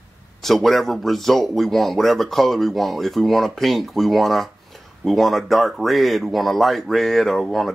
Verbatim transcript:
to whatever result we want, whatever color we want. If we want a pink, we want a we want a dark red, we want a light red, or we want a